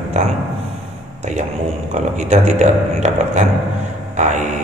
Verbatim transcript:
tentang tayamum kalau kita tidak mendapatkan air.